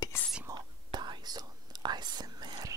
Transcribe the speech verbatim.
tantissimo Tyson A S M R.